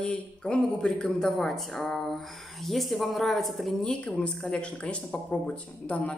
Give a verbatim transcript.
И кому могу порекомендовать? Если вам нравится эта линейка Women's Collection, конечно, попробуйте. Да,